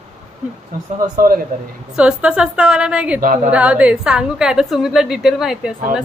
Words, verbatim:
स्वस्त स्वस्त वाला घेता रे स्वस्त स्वस्त वाला नाही घेत तू राहू दे सांगू काय आता सुमितला डिटेल माहिती असेल ना